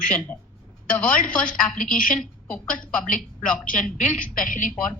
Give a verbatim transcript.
है। The world first application focused public blockchain built specially for